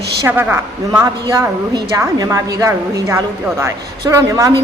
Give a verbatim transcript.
ရှာဘကမြန်မာပြည်ကရိုဟင်ဂျာမြန်မာပြည်ကရိုဟင်ဂျာလို့ပြောသွားတယ်ဆိုတော့မြန်မာ